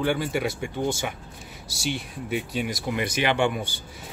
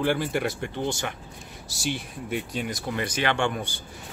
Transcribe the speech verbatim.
particularmente respetuosa, sí, de quienes comerciábamos